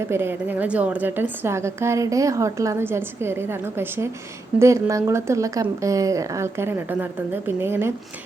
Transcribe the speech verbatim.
പേരായിരുന്നു. ഞങ്ങൾ ജോർജ് ഏട്ടൻ ശാഖക്കാരുടെ ഹോട്ടലാണെന്ന് വിചാരിച്ച് കയറിയതാണ്. പക്ഷേ ഇത് എറണാകുളത്തുള്ള കം ആൾക്കാരാണ് കേട്ടോ നടത്തുന്നത്. പിന്നെ ഇങ്ങനെ